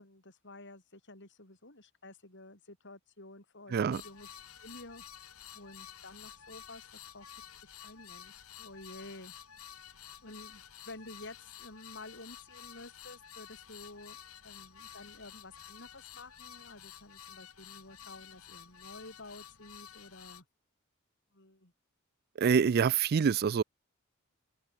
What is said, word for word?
Und das war ja sicherlich sowieso 'ne stressige Situation für euch Ja. als junge Familie und dann noch so was, das braucht wirklich kein Mensch. Oh je. Und wenn du jetzt, ähm, mal umziehen müsstest, würdest du, ähm, dann irgendwas anderes machen? Also, dann zum Beispiel nur schauen, dass ihr 'n Neubau zieht oder hm Äh, ja, vieles. Also